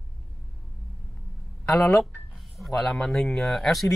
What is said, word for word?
analog, gọi là màn hình L C D